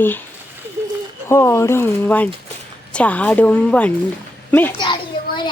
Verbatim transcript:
ഓടും വൺ ചാടും വൺ